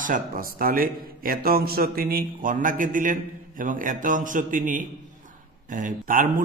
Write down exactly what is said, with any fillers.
সাত পাঁচ, তাহলে এত অংশ তিনি কন্যাকে দিলেন এবং এত অংশ তিনি তার